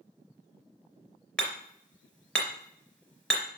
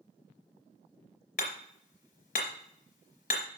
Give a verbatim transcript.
(no speech)